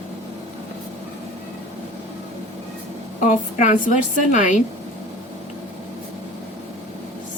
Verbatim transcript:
of transversal line